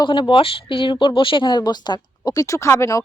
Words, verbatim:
ওখানে বস, পিড়ির উপর বসে এখানে বস থাক। ও কিচ্ছু খাবে না।